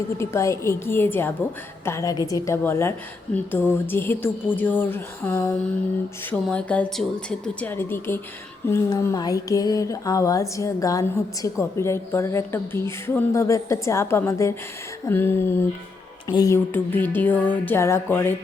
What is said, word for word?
গুটি পায়ে এগিয়ে যাব তার আগে যেটা বলার, তো যেহেতু পুজোর সময়কাল চলছে তো চারিদিকে মাইকের আওয়াজ, গান হচ্ছে, কপিরাইট পড়ার একটা ভীষণভাবে একটা চাপ আমাদের এই ইউটিউব ভিডিও যারা করে